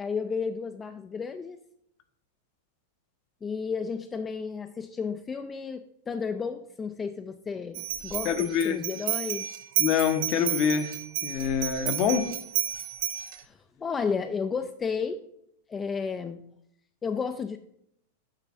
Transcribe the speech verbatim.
Aí eu ganhei duas barras grandes. E a gente também assistiu um filme, Thunderbolts, não sei se você gosta quero de ver. filmes de heróis. Não, quero ver. É, é bom? Olha, eu gostei. É, eu gosto de